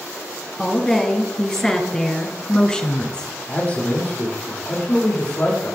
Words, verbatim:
All day he sat there, motionless. That's an interesting. That's really just like that.